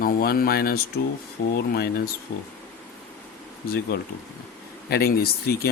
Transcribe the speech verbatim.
Now one minus two, four minus four is equal to, adding these three came